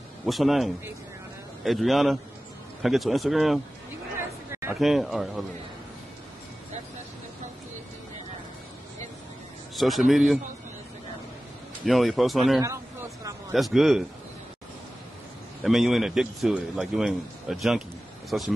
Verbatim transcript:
What's your name? Adriana. Adriana? Can I get your Instagram? You can have Instagram. I can? All right, hold on. That's social media? You only post on there? I don't post when I'm on. That's good. I mean, you ain't addicted to it. Like, you ain't a junkie. Social